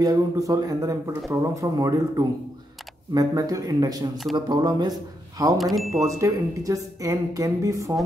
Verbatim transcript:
We are going to solve another important problem from module two, mathematical induction. So the problem is, how many positive integers n can be formed